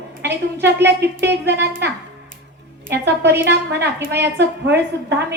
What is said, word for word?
आणि तुमच्यातल्या कित्येक जणांना याचा परिणाम म्हणा किंवा याचं फळ सुद्धा